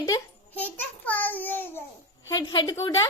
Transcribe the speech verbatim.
head head head Koda